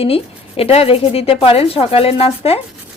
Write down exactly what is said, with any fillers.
তিনি এটা রেখে দিতে পারেন সকালের নাস্তায়।